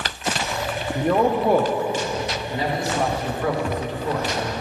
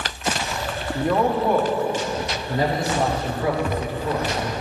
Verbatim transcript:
In the old book, whenever this last was broken, take a foot.